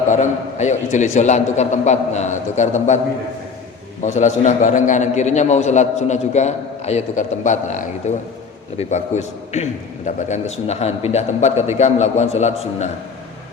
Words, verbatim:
bareng, ayo ijol-ijolan tukar tempat. Nah, tukar tempat. Mau sholat sunnah bareng, kanan kirinya mau sholat sunnah juga, ayo tukar tempat. Nah, gitu lebih bagus. Mendapatkan kesunahan, pindah tempat ketika melakukan sholat sunnah.